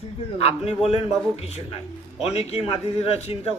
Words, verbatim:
আপনি বলেন বাবু কিছু নাই, অনেকেই মাদিদিরা চিন্তা